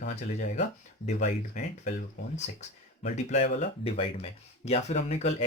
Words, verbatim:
कहाँ चले जाएगा, डिवाइड में ट्वेल्व अपॉन सिक्स, मल्टीप्लाई वाला डिवाइड में। या फिर हमने कल